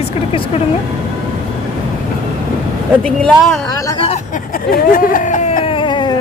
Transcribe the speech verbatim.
கிஸ்குடு கிஸ்குடுங்க பார்த்தீங்களா அழகா